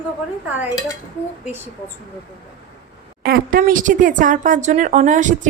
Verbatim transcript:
করে তারা এটা খুব বেশি পছন্দ করবে। একটা মিষ্টি দিয়ে চার পাঁচ জনের অনায়াসে